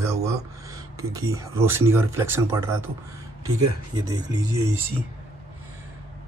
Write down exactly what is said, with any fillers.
हुआ क्योंकि रोशनी का रिफ्लेक्शन पड़ रहा है। तो ठीक है, ये देख लीजिए एसी